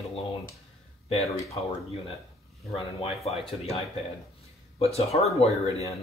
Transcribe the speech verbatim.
standalone battery-powered unit running Wi-Fi to the iPad. But to hardwire it in,